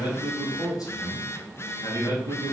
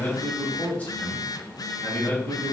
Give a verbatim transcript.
helpful to the court system and be helpful to